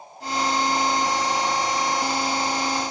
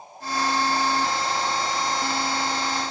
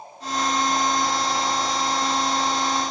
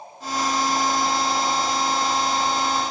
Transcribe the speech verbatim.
(no speech)